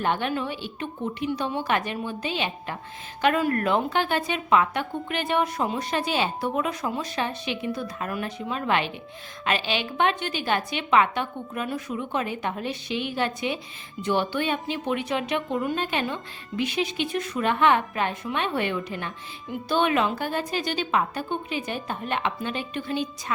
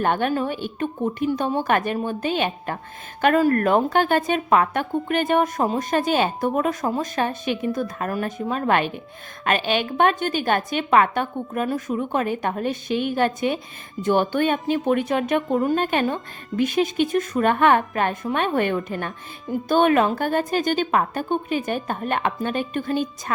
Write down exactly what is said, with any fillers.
লাগানো একটু কঠিনতম কাজের মধ্যেই একটা, কারণ লঙ্কা গাছের পাতা কুঁকড়ে যাওয়ার সমস্যা যে এত বড় সমস্যা সে কিন্তু ধারণা সীমার বাইরে। আর একবার যদি গাছে পাতা কুঁকড়ানো শুরু করে তাহলে সেই গাছে যতই আপনি পরিচর্যা করুন না কেন বিশেষ কিছু সুরাহা প্রায় সময় হয়ে ওঠে না। তো লঙ্কা গাছে যদি পাতা কুঁকড়ে যায় তাহলে আপনারা একটুখানি